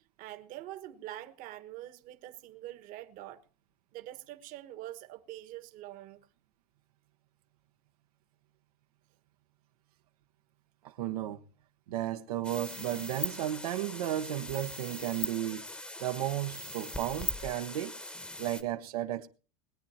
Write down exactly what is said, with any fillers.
and there was a blank canvas with a single red dot. The description was a pages long. Oh no, that's the worst. But then sometimes the simplest thing can be the most profound, can they? Like abstract